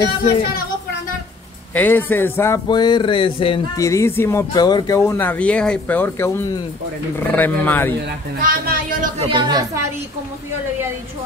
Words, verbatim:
Ese, ese sapo es resentidísimo, peor que una vieja y peor que un remario. Cama, yo lo quería abrazar y como si yo le había dicho